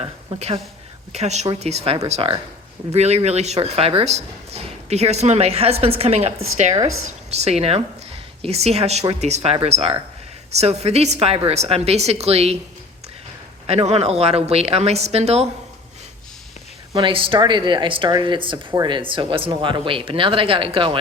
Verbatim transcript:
Look how, look how short these fibers are. Really, really short fibers. If you hear someone, my husband's coming up the stairs, just so you know, you can see how short these fibers are. So for these fibers, I'm basically, I don't want a lot of weight on my spindle. When I started it, I started it supported, so it wasn't a lot of weight. But now that I got it going,